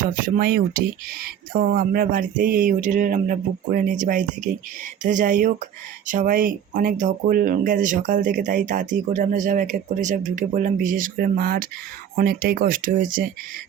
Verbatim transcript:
সবসময়ই উঠি। তো আমরা বাড়িতেই এই হোটেলের আমরা বুক করে নিয়েছি বাড়ি থেকেই। তো যাই হোক, সবাই অনেক ধকল গেছে সকাল থেকে, তাই তাড়াতাড়ি করে আমরা সব এক এক করে সব ঢুকে পড়লাম। বিশেষ করে মার অনেকটাই কষ্ট হয়েছে।